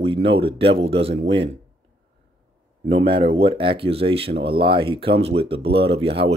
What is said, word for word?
We know the devil doesn't win. No matter what accusation or lie he comes with, the blood of Yahweh